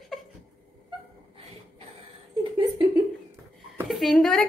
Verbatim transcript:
സിന്ദൂര